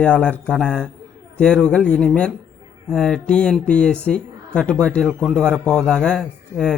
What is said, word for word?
பொறியாளருக்கான தேர்வுகள் இனிமேல் டிஎன்பிஎஸ்சி கட்டுப்பாட்டில் கொண்டு வரப்போவதாக